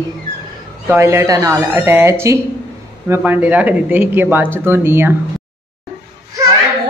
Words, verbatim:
toilet नाल attach ही मैं भांडे रख दिते ही कि बाद च धोनी आ